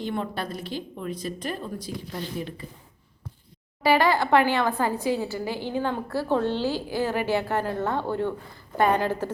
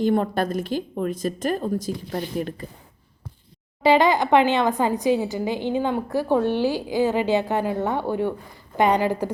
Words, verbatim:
ഈ മുട്ട അതിലേക്ക് ഒഴിച്ചിട്ട് ഒന്ന് ചിക്കി പരത്തിയെടുക്കുക. മുട്ടയുടെ പണി അവസാനിച്ച് കഴിഞ്ഞിട്ടുണ്ട്. ഇനി നമുക്ക് കൊള്ളി റെഡിയാക്കാനുള്ള ഒരു പാൻ എടുത്തിട്ട്